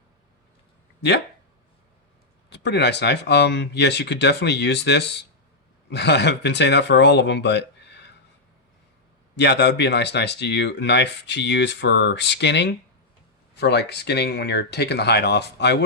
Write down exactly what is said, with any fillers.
Yeah. It's a pretty nice knife. Um, yes, you could definitely use this. I've been saying that for all of them, but yeah, that would be a nice, nice to use, knife to use for skinning, for like skinning when you're taking the hide off. I would.